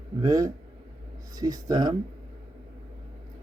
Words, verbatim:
ve sistem